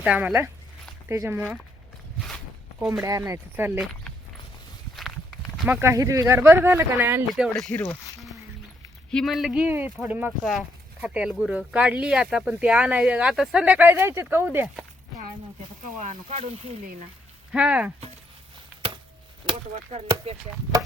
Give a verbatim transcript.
लागतं आम्हाला, त्याच्यामुळं कोंबड्या आणायचं चाललंय. मका हिरवीगार बरं झालं का नाही आणली तेवढं हिरवं. ही म्हणलं घे थोडी मका खात्याला गुरं काढली आता, पण ते आणाय आता संध्याकाळी जायचे का उद्या काय नव्हते आता कवा आणू, काढून ठेवले ना. हा वट वट करण्यापेक्षा